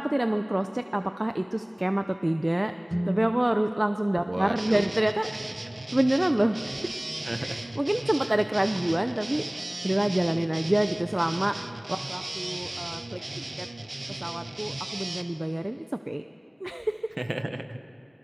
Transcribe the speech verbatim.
Aku tidak meng-cross check apakah itu scam atau tidak, tapi aku harus langsung daftar Waduh. dan ternyata beneran loh. Mungkin sempat ada keraguan tapi udahlah jalanin aja gitu selama waktu aku uh, klik tiket pesawatku aku beneran dibayarin, it's okay.